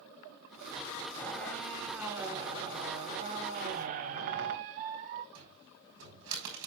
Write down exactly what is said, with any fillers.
(no speech)